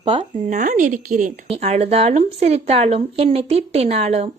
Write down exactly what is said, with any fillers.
அப்பா நான் இருக்கிறேன். நீ அழுதாலும் சிரித்தாலும் என்னை திட்டினாலும்